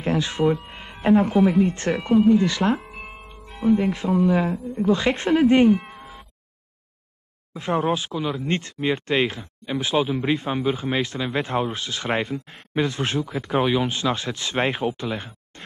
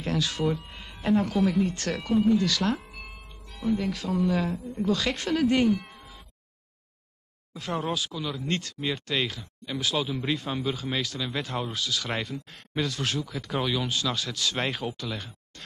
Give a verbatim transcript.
enzovoort. En dan kom ik niet, uh, kom ik niet in slaap. Dan denk ik van, uh, ik word gek van het ding. Mevrouw Ros kon er niet meer tegen en besloot een brief aan burgemeester en wethouders te schrijven met het verzoek het carillon 's nachts het zwijgen op te leggen.